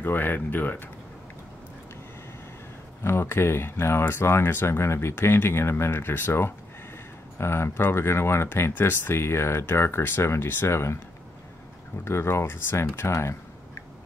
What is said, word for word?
go ahead and do it. Okay, now as long as I'm going to be painting in a minute or so, uh, I'm probably going to want to paint this the uh, darker seventy-seven. We'll do it all at the same time.